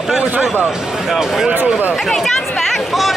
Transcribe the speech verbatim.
What are we talking about? No, what are we talking about? Okay, Dan's back.